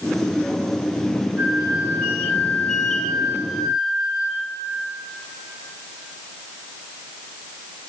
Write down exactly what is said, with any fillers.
(no speech)